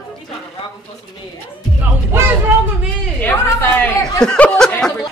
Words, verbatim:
You trying to rob him for some meds. What is wrong with me? Everything.